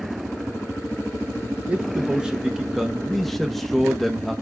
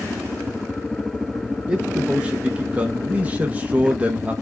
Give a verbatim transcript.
If the Bolsheviki come, we shall show them how